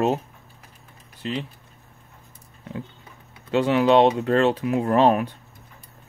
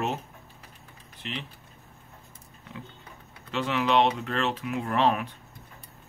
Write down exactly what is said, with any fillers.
See, it doesn't allow the barrel to move around.